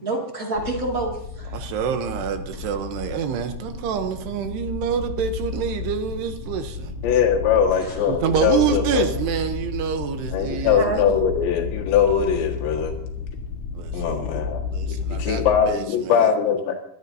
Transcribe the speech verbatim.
Nope, because I pick them both. I sure done had to tell a nigga, hey man, stop calling the phone. You know the bitch with me, dude. Just listen. Yeah, bro, like, bro. But who's this, man? You know who this man, is. You know, you know who it is. You know who it is, brother. Listen, come on, man. Listen, you keep bothering, keep bothering us, man.